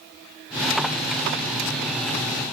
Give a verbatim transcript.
(no speech)